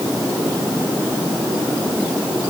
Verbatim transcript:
(no speech)